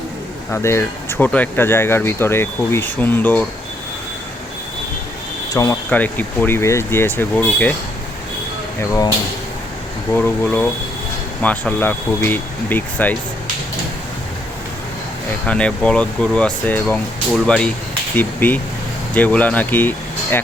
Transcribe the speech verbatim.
তাদের ছোট একটা জায়গার ভিতরে খুবই সুন্দর চমৎকার একটি পরিবেশ দিয়েছে গরুকে, এবং গরুগুলো মাশাআল্লাহ খুবই বিগ সাইজ। এখানে বলদ গরু আছে এবং উলবাড়ি সিব্বি, যেগুলা নাকি এক